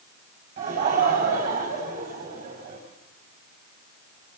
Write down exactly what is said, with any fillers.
(no speech)